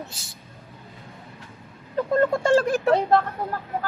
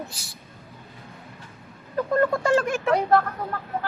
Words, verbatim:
Loko-loko talaga ito. Uy, baka tumakbo ka.